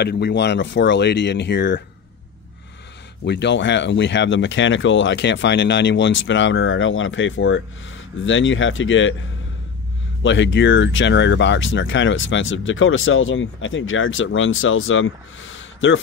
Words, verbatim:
We wanted a four L eighty in here. We don't have, and we have the mechanical. I can't find a ninety-one speedometer. I don't want to pay for it. Then you have to get like a gear generator box, and they're kind of expensive. Dakota sells them. I think Jags That Run sells them.